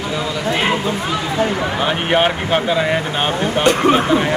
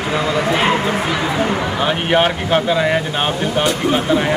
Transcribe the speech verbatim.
आज यार की खातर आए हैं जनाब, दिलदार की खातर आए हैं।